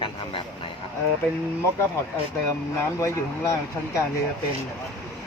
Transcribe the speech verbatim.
การทำแบบไหนครับเออเป็นมอคค่าพอตเออเติมน้ำไว้อยู่ข้างล่างชั้นกลางจะเป็น